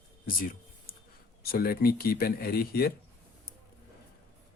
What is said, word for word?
zero. So let me keep an array here.